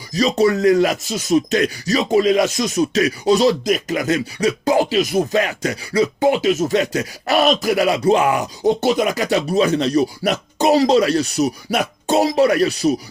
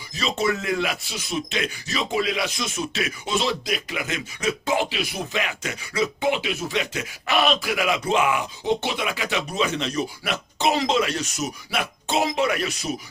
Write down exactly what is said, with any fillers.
yo collé là-dessus sauté, yo collé là-dessus sauté, osons déclarer, les portes ouvertes, les portes ouvertes, entre dans la gloire, au côté de la carte gloire de Nayo, na combo la Yesu, na combo la Yesu,